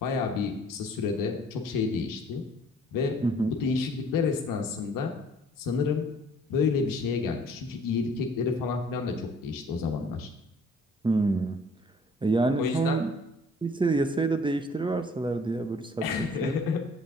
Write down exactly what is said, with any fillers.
bayağı bir kısa sürede çok şey değişti. Ve hı hı. bu değişiklikler esnasında sanırım böyle bir şeye gelmiş. Çünkü iyilik ekleri falan filan da çok değişti o zamanlar. Hmm. E Yani O son yüzden lise yasayı da değiştiriverselerdi ya böyle saçma bir şey.